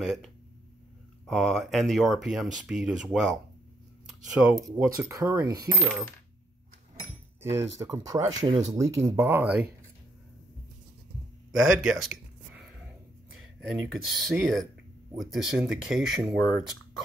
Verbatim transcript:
it uh, and the R P M speed as well. So what's occurring here is the compression is leaking by the head gasket. And you could see it with this indication where it's